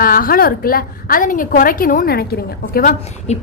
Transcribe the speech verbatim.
அகலம் இருக்குல்ல, அதை நீங்க குறைக்கணும்னு நினைக்கிறீங்க. ஓகேவா?